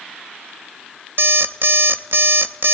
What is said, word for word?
(no speech)